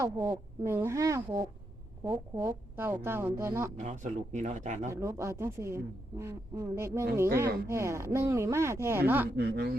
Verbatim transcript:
หกหนึ่งห้าหกหกหกเก้าเก้าตัวเนาะเนาะสรุปนี่เนาะอาจารย์เนาะสรุปเอาจังสี่อืมเลขหนึ่งนี่งามแท้ละหนึ่งนี่มาแท้เนาะ